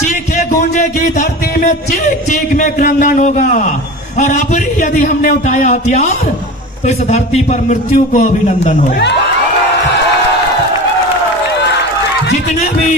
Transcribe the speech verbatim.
चीखे गूंजेगी धरती में, चीख चीख में क्रंदन होगा। और अपनी यदि हमने उठाया हथियार तो इस धरती पर मृत्यु को अभिनंदन होगा। जितने भी